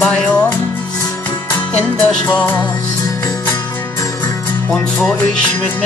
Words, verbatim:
bei uns in der Straße. Und wo ich mit